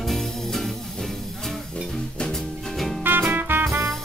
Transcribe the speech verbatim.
(no speech)